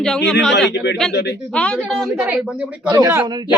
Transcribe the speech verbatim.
ਜਾਊਂਗਾ ਮੁਲਾਜ਼ਮ ਆ ਜਿਹੜਾ ਅੰਦਰ ਹੈ